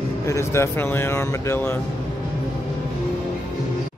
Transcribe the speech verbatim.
It is definitely an armadillo.